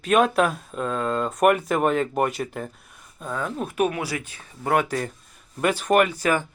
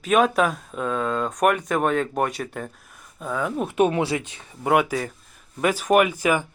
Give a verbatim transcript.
П'ята, фальцева, як бачите. Ну, хто може брати без фальця,